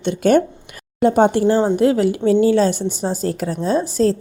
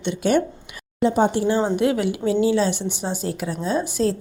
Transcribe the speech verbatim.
எடுத்துருக்கேன். இதில் பார்த்திங்கன்னா வந்து வெள் வெண்ணிலா எசன்ஸ் தான் சேர்க்குறேங்க. சேர்த்து